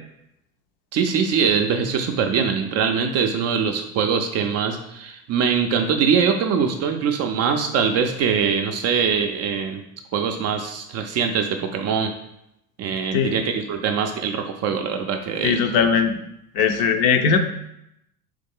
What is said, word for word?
Sí, sí, sí, envejeció súper bien. Realmente es uno de los juegos que más me encantó. Diría yo que me gustó incluso más, tal vez que, no sé, eh, juegos más recientes de Pokémon. Eh, diría que Sí, disfruté más que el Rojo Fuego, la verdad sí, que... totalmente. Es, eh, que